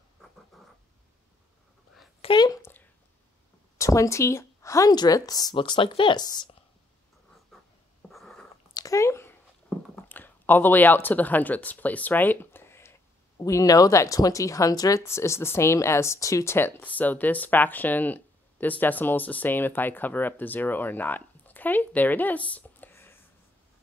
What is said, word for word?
Okay, twenty hundredths looks like this. Okay, all the way out to the hundredths place, right? We know that twenty hundredths is the same as two tenths. So this fraction, this decimal is the same if I cover up the zero or not. Okay, there it is.